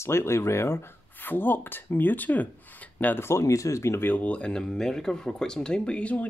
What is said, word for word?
slightly rare Flocked Mewtwo. Now, the Flocked Mewtwo has been available in America for quite some time, but he's only